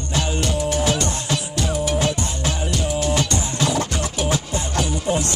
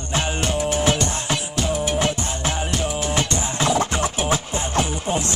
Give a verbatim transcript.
La Lola, Lola, la loca, loca, tu cosa.